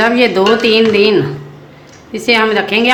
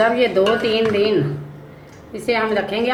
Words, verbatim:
अब ये दो तीन दिन इसे हम रखेंगे।